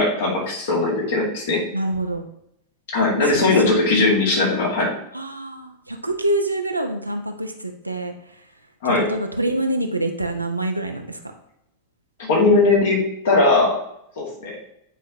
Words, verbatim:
タンパク質取らないといけないですね。なるほど。はい。なんでそういうのをちょっと基準にしながら、はい。ああ、ひゃくきゅうじゅうグラム のタンパク質って、じゃあはい。例えば鶏胸肉で言ったら何枚ぐらいなんですか？鶏胸で言ったら、そうですね。